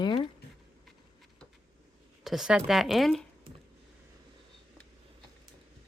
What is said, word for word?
there to set that in.